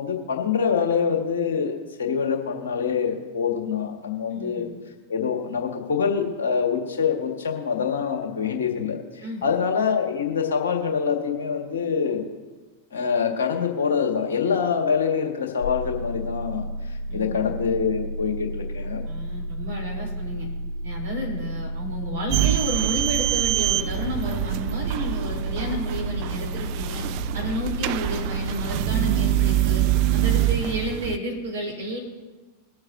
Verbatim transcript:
வந்து பண்ற வேலைய வந்து சரிவர பண்ணாலே போதும் தான். நம்ம வந்து ம். ஏதோ நமக்கு புகழ், அ உச்ச உச்சம் அதெல்லாம் நமக்கு வேண்டியதில்ல. ம்ஹ்ம். அதனால இந்த சவால்கள் எல்லாத்தையுமே வந்து அ கடந்து போறது தான். எல்லா வேலையிலும் இருக்கிற சவால்கள் மாரி தான் இத ம். கடந்து போய்க்கிட்டு இருக்கேன். ஆ ரொம்ப அழகா சொன்னீங்க. அ அதாவது இந்த அவங்கவங்க வாழ்க்கையில ஒரு முடிவு எடுக்க வேண்டிய ஒரு தருணம் வரும். அந்த மாரி நீங்க ஒரு சரியான முடிவ நீங்க எடுத்திருக்கீங்க. அத நோக்கி உங்களுடைய பயணம், அதற்கான மேற்படிப்பு, அதற்கு எழுந்த எதிர்ப்புகள் எல்